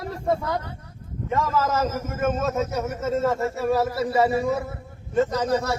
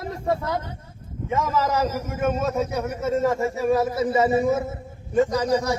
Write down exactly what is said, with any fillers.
እንሰፋት የአማራን ሕዝብ ደግሞ ተጨፍልቀንና ተጨማልቀን እንዳንኖር ነፃነታችን